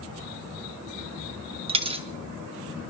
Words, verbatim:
(no speech)